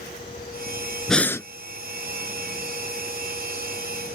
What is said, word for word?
(no speech)